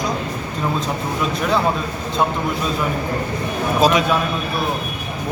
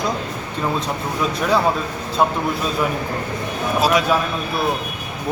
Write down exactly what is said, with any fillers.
তৃণমূল ছাত্র পরিষদ ছেড়ে আমাদের ছাত্র পরিষদে জয়েনিং করবে। কথা জানেন হয়তো